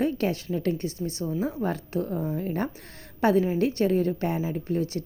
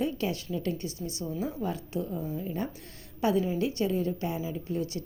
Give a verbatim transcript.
കാഷ്നട്ടും കിസ്മിസും ഒന്ന് വറുത്ത് ഇടാം. അപ്പം അതിനുവേണ്ടി ചെറിയൊരു പാൻ അടുപ്പിൽ വെച്ചിട്ട്